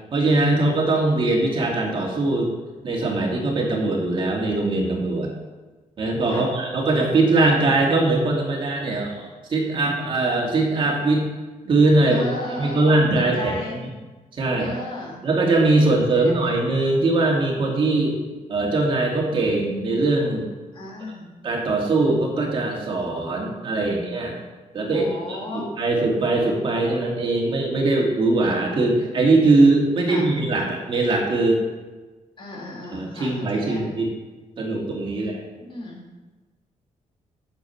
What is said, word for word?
เพราะฉะนั้นเขาก็ต้องเรียนวิชาการต่อสู้ในสมัยนี้ก็เป็นตำรวจอยู่แล้วในโรงเรียนตำรวจเพราะฉะนั้นพอเขาเขาก็จะฟิตร่างกายก็เหมือนคนธรรมดาเนี่ยซิทอัพเอ่อซิทอัพวิดพื้นอะไรมีก็ร่างกายแข็งใช่แล้วก็จะมีส่วนเสริมหน่อยนึงที่ว่ามีคนที่เอ่อเจ้านายก็เก่งในเรื่องการต่อสู้เขาก็จะสอนอะไรอย่างเงี้ยแล้วก็ฝึกไปฝึกไปฝึกไปเท่านั้นเองไม่ไม่ได้หวือหวาคืออันนี้คือไม่ได้มีหลักเมนหลักคือชิงไหวชิงดิบสนุกตรงนี้แหละ